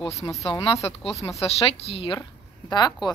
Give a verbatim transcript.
космоса. У нас от космоса Шакир. Да, Кос?